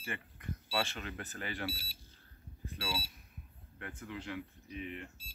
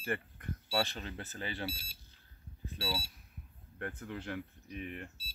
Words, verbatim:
tiek pašarui besileidžiant, tiksliau, beatsidaužiant į